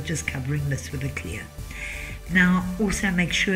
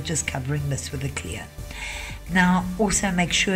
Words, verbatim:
just covering this with a clear. Now also make sure